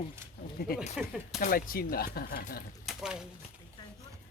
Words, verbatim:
Cái live stream à?